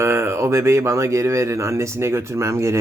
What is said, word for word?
Ee, o bebeği bana geri verin. Annesine götürmem gerek.